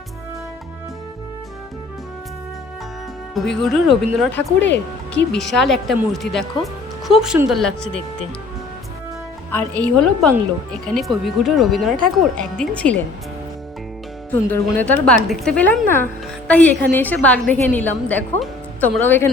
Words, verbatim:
কবিগুরু রবীন্দ্রনাথ ঠাকুরের কি বিশাল একটা মূর্তি, দেখো খুব সুন্দর লাগছে দেখতে। আর এই হলো বাংলো, এখানে কবিগুরু রবীন্দ্রনাথ ঠাকুর একদিন ছিলেন। সুন্দরবনে তো আর বাঘ দেখতে পেলাম না, তাই এখানে এসে বাঘ দেখে নিলাম। দেখো তোমরাও এখানে